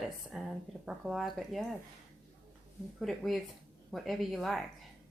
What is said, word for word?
and a bit of broccoli, but yeah, you put it with whatever you like.